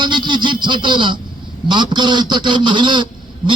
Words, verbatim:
सांगितली जीप छाटायला. माफ करा, इथं काही महिला